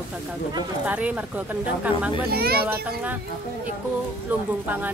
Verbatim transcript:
Bakal Lestari mergo kendeng Kang manggon ing Jawa Tengah iku lumbung pangan